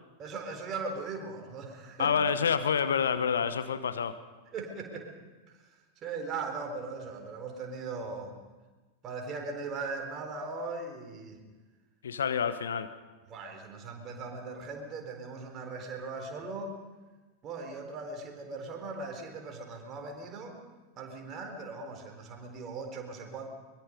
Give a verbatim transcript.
Eso, eso ya lo tuvimos. Ah, vale, eso ya fue, es verdad, es verdad, eso fue pasado. Sí, ya, no, pero eso, pero hemos tenido... Parecía que no iba a haber nada hoy y... Y salió al final. Guay, se nos ha empezado a meter gente, teníamos una reserva solo, bueno, y otra de siete personas, la de siete personas no ha venido al final, pero vamos, se nos han metido ocho, no sé cuánto.